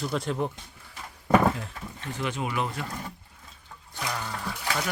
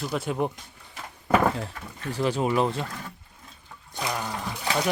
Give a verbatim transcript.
이수가 제법 네, 이수가 좀 올라오죠. 자, 가자.